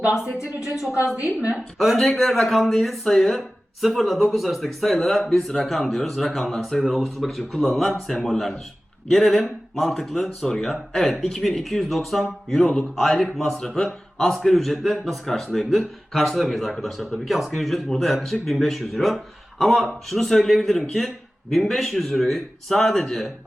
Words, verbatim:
Bahsettiğin ücret çok az değil mi? Öncelikle rakam değil sayı. sıfır ile dokuz arasındaki sayılara biz rakam diyoruz. Rakamlar sayıları oluşturmak için kullanılan sembollerdir. Gelelim mantıklı soruya. Evet, iki bin iki yüz doksan euroluk aylık masrafı asgari ücretle nasıl karşılayabilir? Karşılayamayız arkadaşlar tabii ki. Asgari ücret burada yaklaşık bin beş yüz euro. Ama şunu söyleyebilirim ki bin beş yüz euroyu sadece